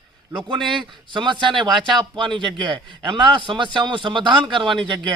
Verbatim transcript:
લોકોને સમસ્યાને વાચા આપવાની જગ્યાએ એમના સમસ્યાઓનું સમાધાન કરવાની જગ્યાએ